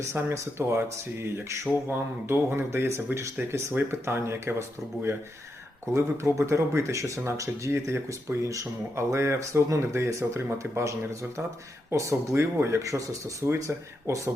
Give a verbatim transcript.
самі ситуації, якщо вам довго не вдається вирішити якесь своє питання, яке вас турбує, коли ви пробуєте робити щось інакше, діяти якось по-іншому, але все одно не вдається отримати бажаний результат, особливо, якщо це стосується особливо